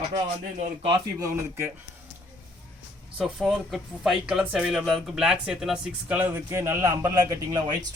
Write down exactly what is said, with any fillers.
அப்புறம் வந்து இந்த ஒரு காஃபி ப்ரௌன் இருக்குது. ஸோ ஃபோர் ஃபைவ் கலர்ஸ் அவைலபிளாக இருக்குது. பிளாக் சேர்த்துனா சிக்ஸ் கலர் இருக்குது. நல்ல அம்பர்லா கட்டிங்கில் ஒயிட்